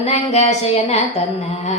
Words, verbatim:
ನಂಗ ಶಯನ ತನ್ನ